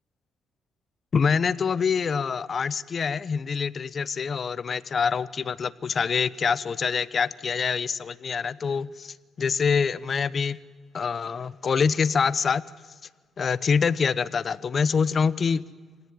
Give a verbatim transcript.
मैंने तो अभी आर्ट्स किया है हिंदी लिटरेचर से, और मैं चाह रहा हूँ कि मतलब कुछ आगे क्या सोचा जाए, क्या किया जाए, ये समझ नहीं आ रहा है। तो जैसे मैं अभी कॉलेज के साथ साथ थिएटर किया करता था, तो मैं सोच रहा हूँ कि